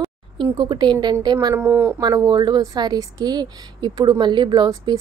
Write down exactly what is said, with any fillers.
ఇంకొకటి ఏంటంటే మనము మన ఓల్డ్ సారీస్కి ఇప్పుడు మళ్ళీ బ్లౌజ్ పీస్